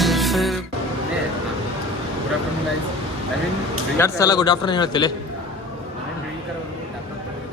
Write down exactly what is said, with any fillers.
Good afternoon guys. Naveen ಎರಡು ಸಲ good afternoon ಹೇಳ್ತಿಲ್ಲ.